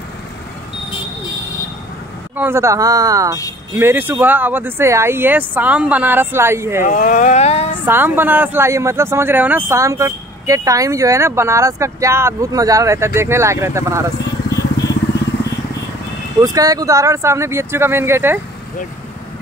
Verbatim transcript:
कौन सा था? हाँ, मेरी सुबह अवध से आई है, शाम बनारस लाई है। शाम बनारस लाई है मतलब समझ रहे हो ना, शाम के टाइम जो है ना बनारस का क्या अद्भुत नजारा रहता है, देखने लायक रहता है बनारस। उसका एक उदाहरण सामने बी एच यू का मेन गेट है।